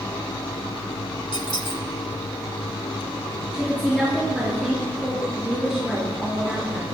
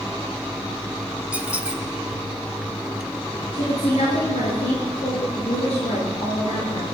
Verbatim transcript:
Singapore Maldives, British Maldives,